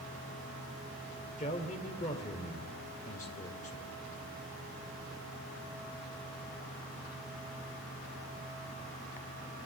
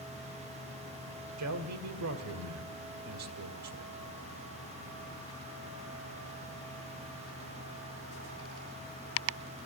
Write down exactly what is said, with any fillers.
Tell him he brought him in, he spoke.